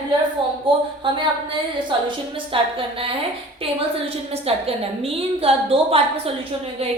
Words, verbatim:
Form को हमें अपने सॉल्यूशन में स्टार्ट करना है, टेबल सॉल्यूशन में स्टार्ट करना है। मीन का दो पार्ट में सॉल्यूशन हो गए,